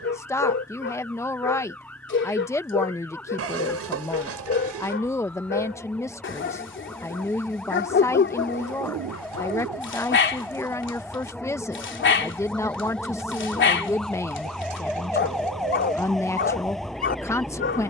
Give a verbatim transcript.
Stop, you have no right. I did warn you to keep away from Mona. I knew of the mansion mysteries. I knew you by sight in New York. I recognized you here on your first visit. I did not want to see a good man get in trouble. Unnatural, consequent